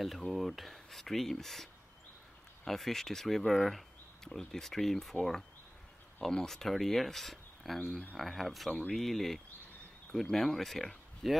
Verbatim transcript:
childhood streams. I fished this river or this stream for almost thirty years, and I have some really good memories here. Yeah.